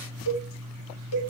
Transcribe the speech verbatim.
(no speech)